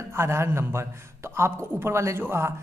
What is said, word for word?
आधार number. तो आपको ऊपर वाले जो